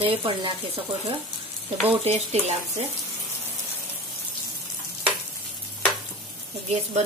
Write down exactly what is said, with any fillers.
તો એ પણ નાખી શકો છો, તો બહુ ટેસ્ટી લાગશે. ગેસ બંધ